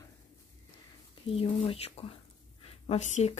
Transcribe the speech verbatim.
елочку во всей